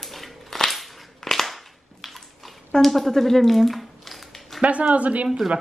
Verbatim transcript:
Ben de patlatabilir miyim? Ben sana hazırlayayım. Dur bak.